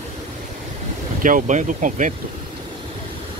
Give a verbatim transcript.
Aqui é o banho do convento.